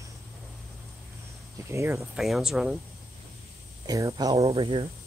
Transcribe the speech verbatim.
You can hear the fans running. Air power over here.